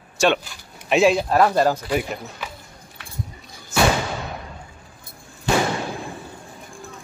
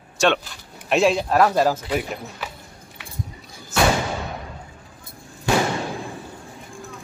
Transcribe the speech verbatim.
चलो आइए आइए, आराम से आराम से, कोई दिक्कत नहीं।